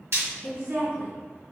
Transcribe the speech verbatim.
Exactly.